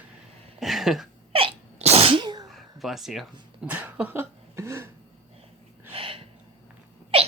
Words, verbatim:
Bless you.